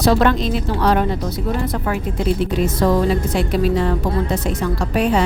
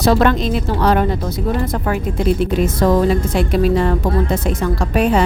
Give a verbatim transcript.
Sobrang init nung araw na to, siguro nasa forty-three degrees. So, nag-decide kami na pumunta sa isang kapehan.